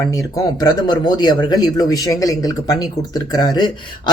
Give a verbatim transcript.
பண்ணியிருக்கோம். பிரதமர் மோடி அவர்கள் இவ்வளோ விஷயங்கள் எங்களுக்கு பண்ணி கொடுத்துருக்கிறாரு.